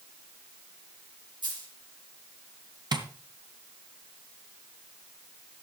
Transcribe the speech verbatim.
(no speech)